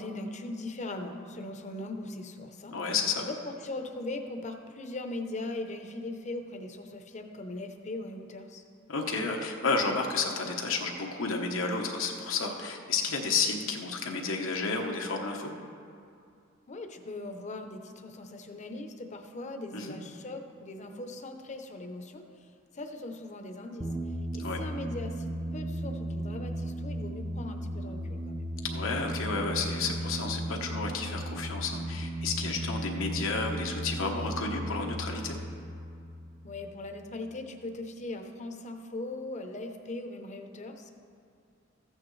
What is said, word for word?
d'actu différemment, selon son angle ou ses sources, hein. Ouais, c'est En ça. fait, pour t'y retrouver, compare plusieurs médias et vérifie les faits auprès des sources fiables comme l'A F P ou Reuters. Ok, ouais. Ouais, je remarque que certains détails changent beaucoup d'un média à l'autre, c'est pour ça. Est-ce qu'il y a des signes qui montrent qu'un média exagère ou déforme l'info? Oui, tu peux voir des titres sensationnalistes parfois, des Mhm. images chocs ou des infos centrées sur l'émotion. Ça, ce sont souvent des indices. Et Ouais. si un média cite peu de sources ou qu'il dramatise tout, il vaut mieux prendre un petit peu de recul quand même. Ouais, ok, ouais, ouais, c'est c'est pour ça, on sait pas toujours à qui faire confiance, hein. Est-ce qu'il y a justement des médias ou des outils vraiment reconnus pour leur neutralité? Oui, pour la neutralité, tu peux te fier à France Info, à l'A F P ou même Reuters.